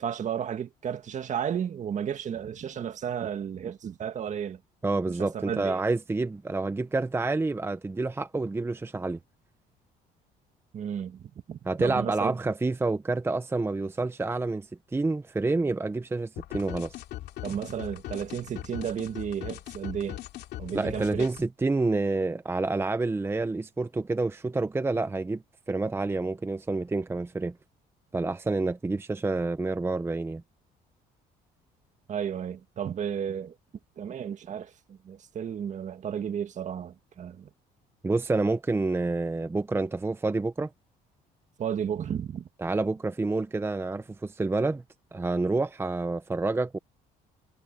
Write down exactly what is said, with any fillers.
ينفعش بقى اروح اجيب كارت شاشه عالي وما اجيبش الشاشه نفسها الهيرتز بتاعتها قليله. اه مش بالظبط، انت هستفاد بيه. عايز تجيب، لو هتجيب كارت عالي يبقى تديله حقه وتجيب له شاشة عالية. امم. طب هتلعب ألعاب مثلا. خفيفة والكارت أصلا ما بيوصلش أعلى من ستين فريم، يبقى جيب شاشة ستين وخلاص. طب مثلا ال ثلاثين ستين ده بيدي هيرتز قد ايه؟ او لا، بيدي ال كام تلاتين فريم؟ ستين آه، على ألعاب اللي هي الإي سبورت وكده والشوتر وكده، لا هيجيب فريمات عالية، ممكن يوصل ميتين كمان فريم. فالأحسن إنك تجيب شاشة مية وأربعة وأربعين يعني. ايوه ايوه. طب آه، تمام. مش عارف ستيل محتار اجيب ايه بصراحه. ك- بص أنا ممكن آه، بكرة، أنت فوق فاضي بكرة؟ فاضي بكره. تعالى بكرة في مول كده أنا عارفه في وسط البلد، هنروح هفرجك.